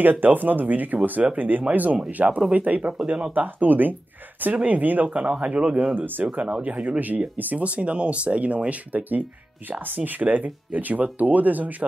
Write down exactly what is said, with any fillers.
Fica até o final do vídeo que você vai aprender mais uma. Já aproveita aí para poder anotar tudo, hein? Seja bem-vindo ao canal Radiologando, seu canal de radiologia. E se você ainda não segue, não é inscrito aqui, já se inscreve e ativa todas as notificações